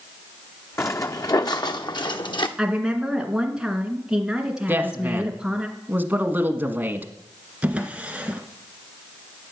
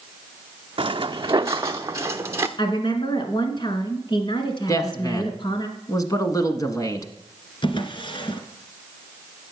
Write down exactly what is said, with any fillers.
I remember at one time a night attack was made upon our... was but a little delayed.